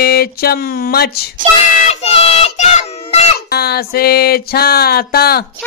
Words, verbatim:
चम्मच, च से चम्मच, छ से छाता।